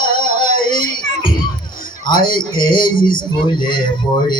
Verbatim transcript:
I এই স্কুলে পড়ে